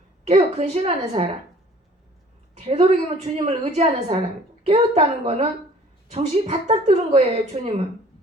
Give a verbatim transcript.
깨어 근신하는 사람, 되도록이면 주님을 의지하는 사람이에요. 깨었다는 거는 정신이 바짝 들은 거예요. 주님은